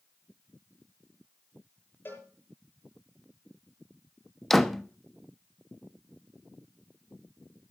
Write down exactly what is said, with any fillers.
(no speech)